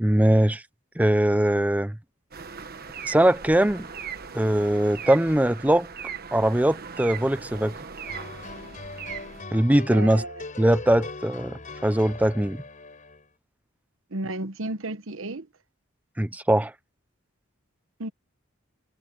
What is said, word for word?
ماشي. أه... سنة كام أه... تم إطلاق عربيات فولكس فاجن البيتل مثلا، اللي هي بتاعت آه، مش عايز أقول بتاعت مين. ألف وتسعمية وتمانية وتلاتين. انت صح.